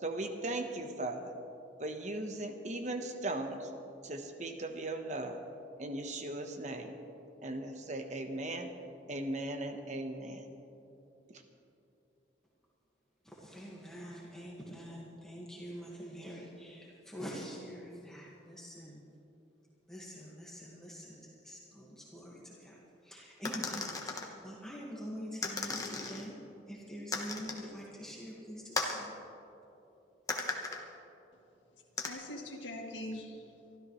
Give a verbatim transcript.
So we thank you, Father, for using even stones to speak of your love in Yeshua's name. And let's say amen, amen, and amen. Amen, amen. Thank you, Mother Mary, for sharing that. Listen, listen, listen, listen to the stones. Glory to God. Amen. Well, I am going to use again. If there's anyone who would like to share, please do so. Hi, Sister Jackie.